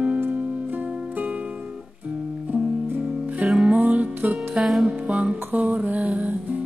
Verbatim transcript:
per molto tempo ancora.